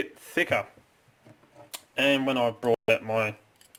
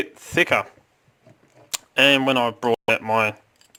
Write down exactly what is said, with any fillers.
thicker. And when I brought out my